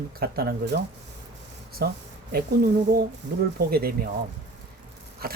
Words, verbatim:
같다는 거죠. 그래서 애꾸 눈으로 물을 보게 되면